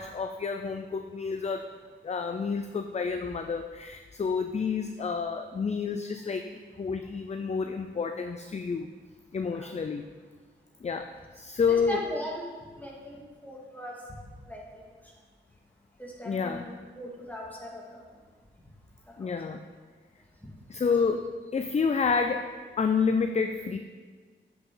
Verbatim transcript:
of your home cooked meals or uh, meals cooked by your mother. So these uh, meals just like hold even more importance to you emotionally. Yeah. This time So mom making food was like emotion. This time when yeah, we go to the outside of the, the house. yeah. So if you had unlimited free